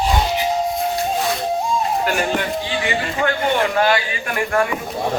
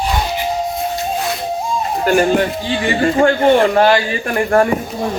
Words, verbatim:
কি দিদি কইবো না এটা জানি তো